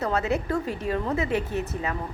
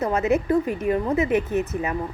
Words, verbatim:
তোমাদের একটু ভিডিওর মধ্যে দেখিয়েছিলাম।